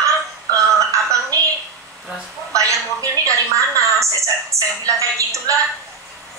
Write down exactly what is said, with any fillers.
maaf uh, abang nih bayar mobil nih dari mana? Saya, saya bilang kayak gitulah.